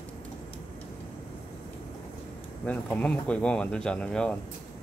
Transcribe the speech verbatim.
맨날 밥만 먹고 이거만 만들지 않으면